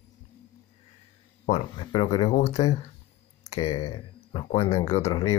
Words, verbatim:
Bueno, espero que les guste, que nos cuenten qué otros libros